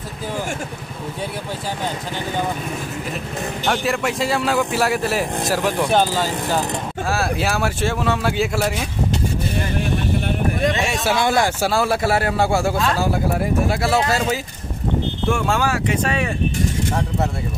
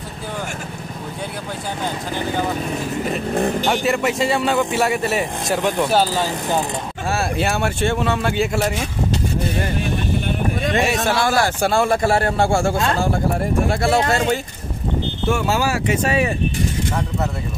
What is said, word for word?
गुजर के पैसा में अच्छा नहीं लगा। अब तेरे पैसे से हमना को पिला के चले शरबत हो इंशाल्लाह इंशाल्लाह। हाँ यहाँ हमारे शोएब उन्होंने हमना ये खिला रहे हैं सनाउल्ला सनाउल्ला खिला रहे हमना को आधो को सनाउल्ला खिला रहे। जज़ाकल्लाह खैर भाई। तो मामा कैसा है ये? साठ रुपये किलो।